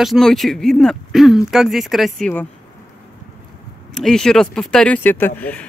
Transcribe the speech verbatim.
Даже ночью видно, как здесь красиво. Еще раз повторюсь, это